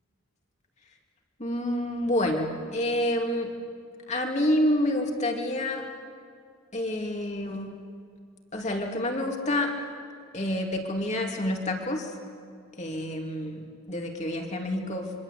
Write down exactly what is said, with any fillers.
Mm, Bueno, em, a mí me gustaría, eh, o sea, lo que más me gusta eh, de comida son los tacos. Em, desde que viajé a México